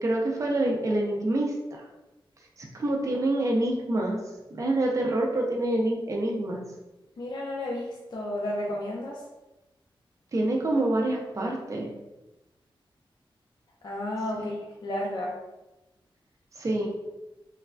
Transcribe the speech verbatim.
Creo que fue el El Enigmista. Es como tienen enigmas. Es de terror, pero tienen eni- enigmas. Mira, no la he visto. ¿La recomiendas? Tiene como varias partes. Ah, ok, Sí, larga. sí.